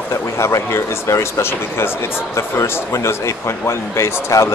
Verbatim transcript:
that we have right here is very special because it's the first Windows eight point one based tablet